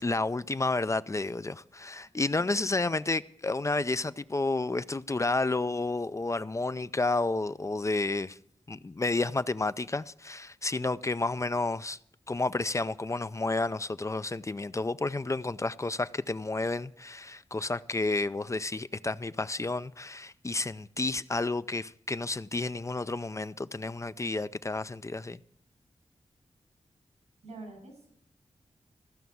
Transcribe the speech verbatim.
La última verdad, le digo yo. Y no necesariamente una belleza tipo estructural o, o armónica o, o de medidas matemáticas, sino que más o menos cómo apreciamos, cómo nos mueve a nosotros los sentimientos. Vos, por ejemplo, encontrás cosas que te mueven, cosas que vos decís, esta es mi pasión, y sentís algo que, que no sentís en ningún otro momento, tenés una actividad que te haga sentir así. La verdad que sí.